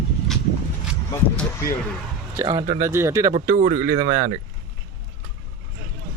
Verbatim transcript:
Cak hantar dah je. Hati dah betul dek li sama yang dek.